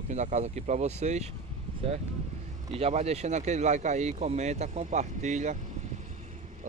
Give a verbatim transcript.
um pouquinho da casa aqui para vocês, certo? E já vai deixando aquele like aí, comenta, compartilha.